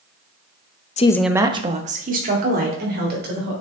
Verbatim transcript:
Seizing a matchbox, he struck a light and held it to the hook.